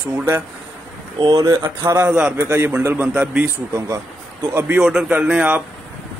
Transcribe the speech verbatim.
Suit है और अठारह हजार रुपये का ये बंडल बनता है बीस सूटों का। तो अभी ऑर्डर कर लें आप